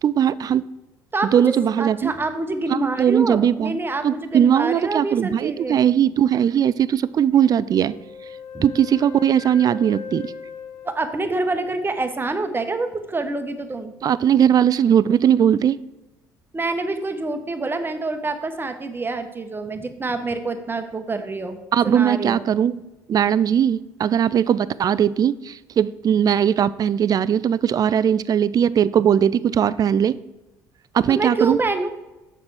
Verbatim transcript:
तू बाहर हम तो आप मुझे दोनों जो स बाहर जाते अच्छा, हैं आप मुझे हम गिनवा रहे दोनों हो जब भी अब? बाहर नहीं, नहीं, आप तो मुझे गिनवाऊँ गिनवा ना रहे तो हो क्या अभी करूँ? सब भाई तू चीज़ें? है ही तू है ही ऐसी, तू सब कुछ भूल जाती है। तू किसी का कोई एहसान याद नहीं रखती। तो अपने घर वाले करके एहसान होता है क्या अगर कुछ कर लोगी तो तुम? तो अपने घर वालों से झूठ भी तो नहीं बोलते। मैंने भी कोई झूठ नहीं बोला, मैंने तो उल्टा आपका साथ ही दिया हर चीज़ों में, जितना आप मेरे को इतना वो कर रही हो, अब सुना मैं रही क्या हो। करूं मैडम जी? अगर आप मेरे को बता देती कि मैं ये टॉप पहन के जा रही हूँ तो मैं कुछ और अरेंज कर लेती या तेरे को बोल देती कुछ और पहन ले। अब तो मैं मैं क्या क्यों करूं? पहनूं?